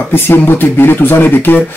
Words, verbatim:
apesi mbote belé tozane de cœur